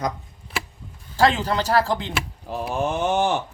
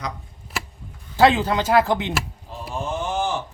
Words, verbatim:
ครับถ้าอยู่ธรรมชาติเขาบินอ๋อ